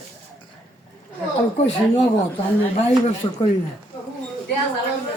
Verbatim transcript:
আর কইছি নগদ, আমি বাড়ি ব্যবসা করি না।